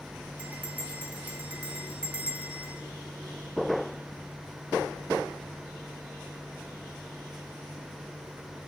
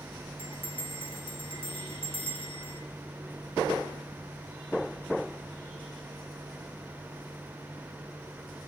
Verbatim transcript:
(no speech)